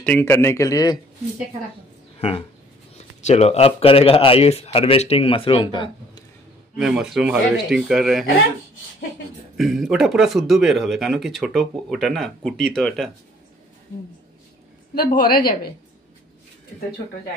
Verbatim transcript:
Harvesting करने के लिए नीचे खड़ा कर। हाँ चलो अब करेगा आयुष हार्वेस्टिंग मशरूम का। मैं मशरूम हार्वेस्टिंग कर रहे हैं। ओटा पूरा शुद्ध बेर होबे कानो कि छोटो ओटा ना कुटी तो ओटा ना भरे जाबे एतो छोटो